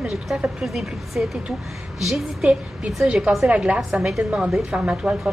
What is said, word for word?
J'ai tout le temps fait plus des plus petites et tout. J'hésitais. Puis tu sais, j'ai cassé la glace. Ça m'a été demandé de faire ma toile prochaine.